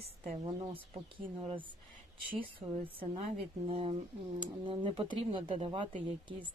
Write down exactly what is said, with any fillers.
Воно спокійно розчісується, навіть не, не, не потрібно додавати якісь